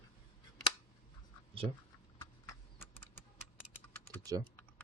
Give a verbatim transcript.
그죠? 됐죠?